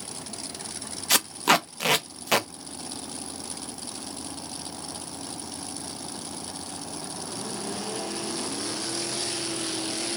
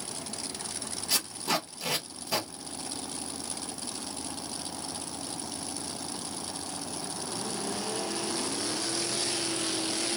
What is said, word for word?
(no speech)